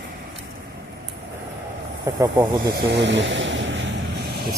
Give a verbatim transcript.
Така погода сьогодні.